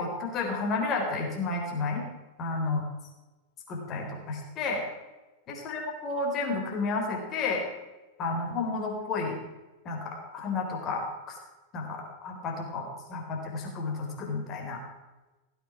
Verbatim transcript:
例えば花びらだったら一枚一枚あの作ったりとかして、でそれもこう全部組み合わせてあの本物っぽいなんか花とかなんか葉っぱとかを葉っぱっていうか植物を作るみたいな